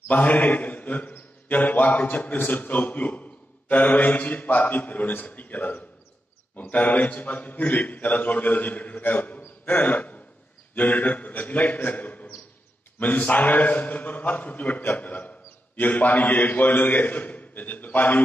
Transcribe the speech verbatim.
बाहेर घेतलं तर त्या वाफेच्या प्रेशरचा उपयोग टर्बाईनची पाती फिरवण्यासाठी केला जातो। मग टर्बाईनची पाती फिरली की त्याला जोडलेला जनरेटर काय होतो, फिरायला लागतो। जनरेटर फिरला की लाईट तयार करतो। म्हणजे सांगायला संकल्पना फार छोटी वाटते आपल्याला, एक पाणी घे, एक बॉयलर घ्यायचं, त्याच्यातलं पाणी